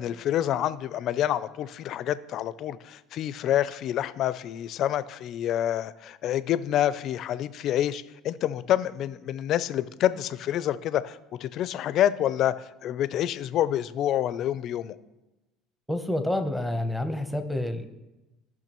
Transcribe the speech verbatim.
الفريزر عنده يبقى مليان على طول، فيه الحاجات على طول، فيه فراخ، فيه لحمة، فيه سمك، فيه آآ جبنة، فيه حليب، فيه عيش، أنت مهتم من من الناس اللي بتكدِّس الفريزر كده وتترسه حاجات والّا بتعيش أسبوع بأسبوعه والّا يوم بيومه؟ بُص، هو طبعًا بابقى يعني عامل حساب ال